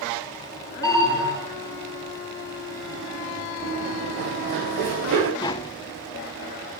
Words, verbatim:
(no speech)